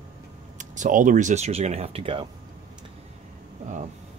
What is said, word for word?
So all the resistors are going to have to go. Um,